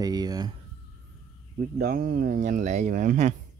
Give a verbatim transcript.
thì uh, quyết đoán nhanh lẹ giùm em ha.